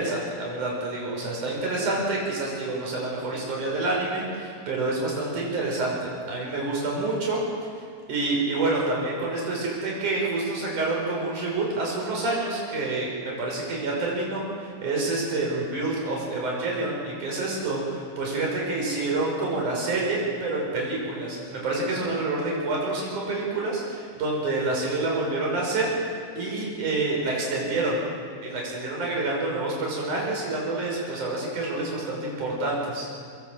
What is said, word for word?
La verdad te digo, o sea, está interesante, quizás digo, no sea la mejor historia del anime, pero es bastante interesante, a mí me gusta mucho. Y, y bueno, también con esto decirte que justo sacaron como un reboot hace unos años, que me parece que ya terminó, es este Rebuild of Evangelion. ¿Y qué es esto? Pues fíjate que hicieron como la serie, pero en películas. Me parece que son alrededor de cuatro o cinco películas, donde la serie la volvieron a hacer y eh, la extendieron. La extendieron agregando nuevos personajes y dándoles, pues ahora sí que roles bastante importantes.